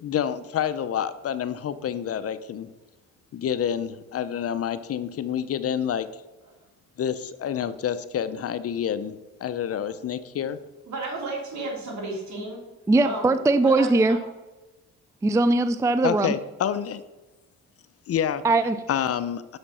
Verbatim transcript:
don't fight a lot, but I'm hoping that I can get in. I don't know, my team, can we get in like this? I know Jessica and Heidi and I don't know, is Nick here? But I would like to be on somebody's team. Yeah, um, birthday boy's here. He's on the other side of the okay. room. Oh, yeah. I, um.